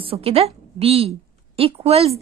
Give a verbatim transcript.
So كده B equals